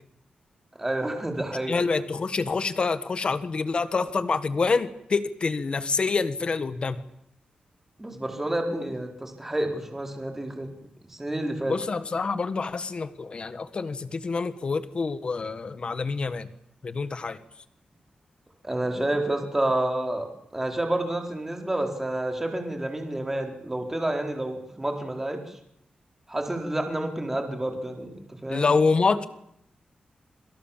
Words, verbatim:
ايوه ده الريال حقيقي. بقت تخش تخش تخش على طول، تجيب لها ثلاث اربع اجوان، تقتل نفسيا الفرقه اللي قدامها. بس برشلونة يا ابني تستحق، برشلونة السنة دي غير السنين اللي بص انا فاتت. بصراحه برضو حاسس ان يعني اكتر من ستين في المية من قوتكم مع لامين يامال بدون تحيز. انا شايف يا اسطى، انا شايف برضه نفس النسبة، بس انا شايف ان لامين يامال لو طلع، يعني لو في ماتش ما لعبش، حاسس ان احنا ممكن نأدي برضه، يعني انت فاهم. لو ماتش